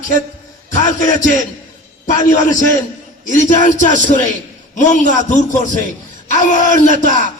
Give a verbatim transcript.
খাল কেটেছেন, পানি বানিয়েছেন, ইরিগেশন চাষ করে মঙ্গা দূর করছে আমার নেতা।